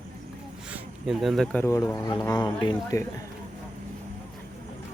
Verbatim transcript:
எந்தெந்த கருவாடு வாங்கலாம் அப்படின்ட்டு.